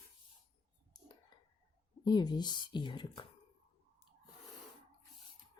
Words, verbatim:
і вісь Y.